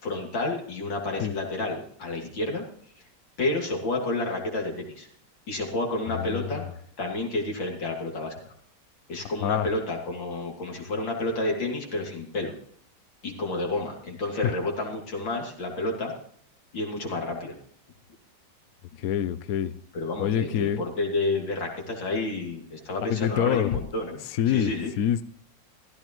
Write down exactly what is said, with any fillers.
frontal y una pared mm. lateral a la izquierda, pero se juega con las raquetas de tenis y se juega con una pelota también que es diferente a la pelota básquet. Es como ah. una pelota, como, como si fuera una pelota de tenis pero sin pelo y como de goma. Entonces rebota mucho más la pelota y es mucho más rápido. Ok, ok. Pero vamos, Oye, que... deporte de, de raquetas ahí estaba pensando ahora un montón. ¿eh? Sí, sí, sí, sí. sí.